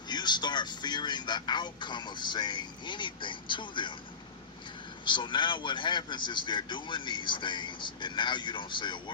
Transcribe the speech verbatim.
you start fearing the outcome of saying anything to them. So now what happens is they're doing these things, and now you don't say a word.